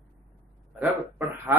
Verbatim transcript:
બરાબર. પણ હા